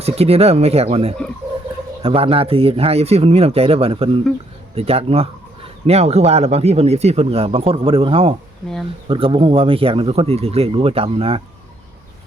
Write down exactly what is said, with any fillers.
สิกินนี่เด้อไม่แขกมันเนี่ยบาดนาถือให้ เอฟ ซี เพิ่นมีน้ำใจได้บ่เนี่ยเพิ่นได้จักเนาะแนวคือว่าล่ะบางทีเพิ่น เอฟ ซี เพิ่นก็บางคนก็บ่ได้เบิ่งเฮาแม่นเพิ่นก็บ่ฮู้ว่าไม่แขกนี่เป็นคนที่ถูกเรียกดูประจำนะ